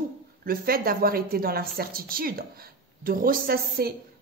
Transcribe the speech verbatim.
le fait d'avoir été dans l'incertitude, de ressasser